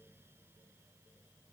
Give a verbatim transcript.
(no speech)